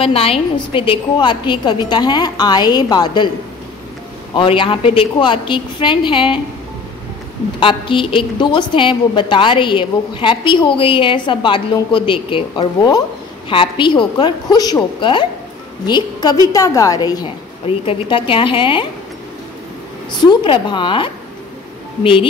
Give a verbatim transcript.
Nine उस पे देखो आपकी कविता है आए बादल, और यहाँ पे देखो आपकी एक फ्रेंड है, आपकी एक दोस्त है, वो बता रही है वो हैप्पी हो गई है सब बादलों को देख के, और वो हैप्पी होकर खुश होकर ये कविता गा रही है। और ये कविता क्या है? सुप्रभात मेरी